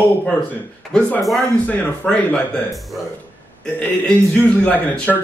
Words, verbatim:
old person. But it's like, why are you saying afraid like that? Right. It, it, it's usually like in a church